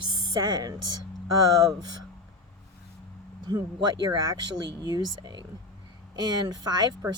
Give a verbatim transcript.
percent of what you're actually using. And five percent